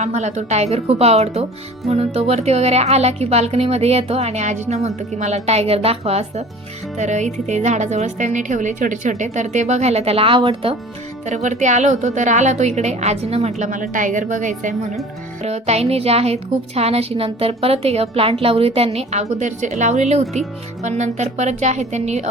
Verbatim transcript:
आम्हाला तो टायगर खूप आवडतो म्हणून तो वरती वगैरे आला की बाल्कनीमध्ये येतो आणि आजींना म्हणतो की मला टायगर दाखवा असं. तर इथे ते झाडाजवळच त्यांनी ठेवले छोटे छोटे, तर ते बघायला त्याला आवडतं. तर वरती आलो होतो तर आला तो इकडे. आजींना म्हटलं मला टायगर बघायचं आहे म्हणून. तर ताईने जे आहेत खूप छान अशी नंतर परत एक प्लांट लावली त्यांनी. अगोदर लावलेली होती पण नंतर परत जे आहे त्यांनी